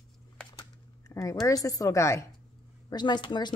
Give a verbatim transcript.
All right, where is this little guy? Where's my, where's